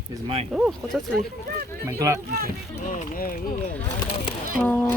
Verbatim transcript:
This is mine. Oh, what's that? My glove. Okay. Oh.